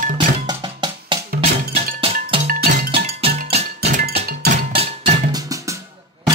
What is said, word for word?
(no speech)